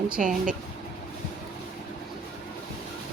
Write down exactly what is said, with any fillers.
చేయండి.